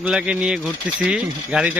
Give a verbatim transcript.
গুলাকে নিয়ে ঘুরতেছি গাড়িতে।